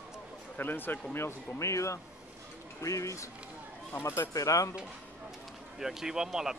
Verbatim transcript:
Helen se comió su comida. Cuidis, mamá está esperando. Y aquí vamos a la